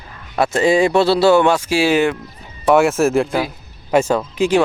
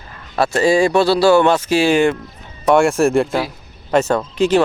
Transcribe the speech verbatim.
আচ্ছা, এই পর্যন্ত মাছ কি পাওয়া গেছে? দু একটা পাইছাও? কি কি